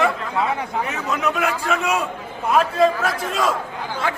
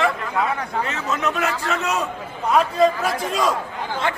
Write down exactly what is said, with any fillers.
మొన్న వచ్చినాను పార్టీ ఎప్పుడు వచ్చిండు